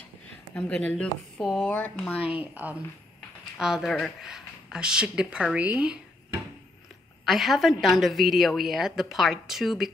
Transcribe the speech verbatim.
I'm gonna look for my um, other uh, Chic de Paris. I haven't done the video yet, the part two, because